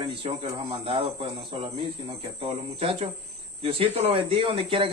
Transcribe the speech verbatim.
bendición que los ha mandado, pues no solo a mí, sino que a todos los muchachos. Diosito los bendiga donde quiera que